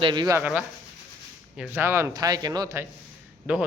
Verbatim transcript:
વિવાહ કરવા જવાનું થાય કે ન થાય. દોહો